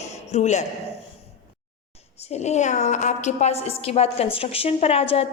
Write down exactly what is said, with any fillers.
Ruler. चलिए आपके पास इसके बाद कंस्ट्रक्शन पर आ जाते